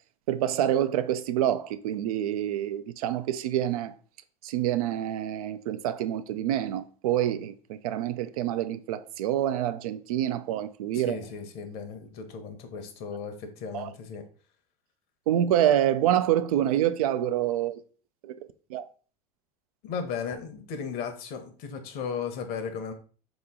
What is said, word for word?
per passare oltre a questi blocchi, quindi diciamo che si viene, si viene influenzati molto di meno. Poi chiaramente il tema dell'inflazione, l'Argentina può influire. Sì, sì, sì, beh, tutto quanto questo effettivamente sì. Comunque buona fortuna, io ti auguro... Va bene, ti ringrazio, ti faccio sapere come